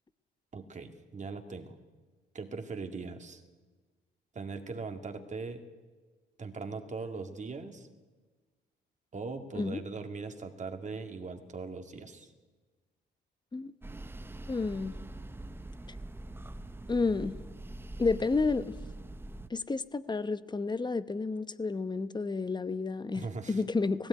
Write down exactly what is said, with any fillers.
Ok, ya la tengo. ¿Qué preferirías? ¿Tener que levantarte temprano todos los días o poder Ujú. dormir hasta tarde igual todos los días? Mm, mm. Depende del... Es que esta para responderla depende mucho del momento de la vida en en el que me encuentro.